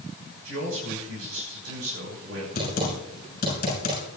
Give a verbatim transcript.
She also refuses to do so when